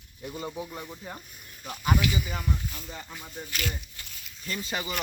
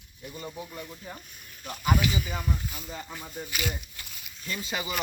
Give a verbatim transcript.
এগুলো বগলা গুঠিয়া। তো আরও যদি আমরা আমাদের যে হিমসাগর